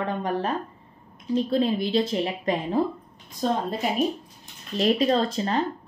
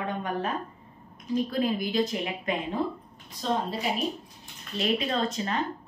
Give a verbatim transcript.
అవడం వల్ల మీకు నేను వీడియో చేయలేకపోయాను. సో అందుకని లేట్గా వచ్చిన